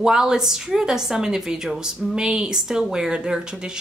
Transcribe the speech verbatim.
While it's true that some individuals may still wear their traditional